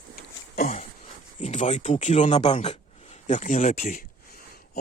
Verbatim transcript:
I dwa i pół kilo na bank, jak nie lepiej.